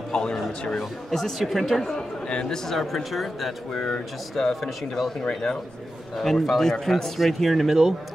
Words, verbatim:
polymer material. Is this your printer? And this is our printer that we're just uh, finishing developing right now. Uh, and it prints right here in the middle.